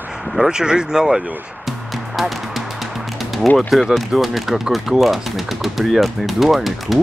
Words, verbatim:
Короче, жизнь наладилась. Вот этот домик какой классный, какой приятный домик.